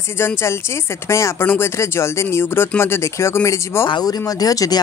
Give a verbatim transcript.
season चलची सेतपय आपन को एथरे जल्दी न्यू ग्रोथ मध्ये देखिबा को मिल जिवो आउरी मध्ये जदी